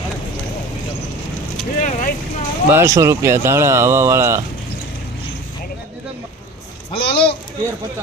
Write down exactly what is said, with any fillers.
બારસો રૂપિયા ધાણા હવા વાળા.